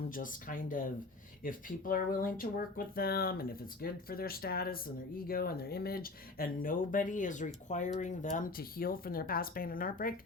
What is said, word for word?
just kind of, if people are willing to work with them and if it's good for their status and their ego and their image and nobody is requiring them to heal from their past pain and heartbreak,